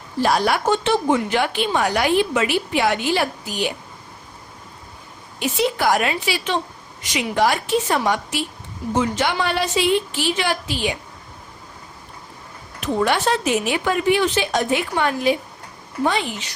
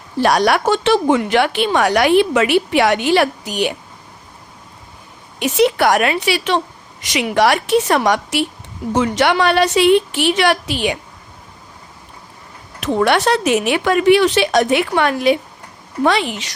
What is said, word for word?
लाला को तो गुंजा की माला ही बड़ी प्यारी लगती है। इसी कारण से तो श्रृंगार की समाप्ति गुंजा माला से ही की जाती है। थोड़ा सा देने पर भी उसे अधिक मान ले, वह ईश्वर